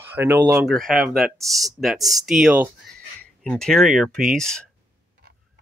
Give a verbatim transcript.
I no longer have that that steel interior piece.